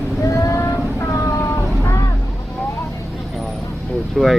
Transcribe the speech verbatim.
ผู้ช่วย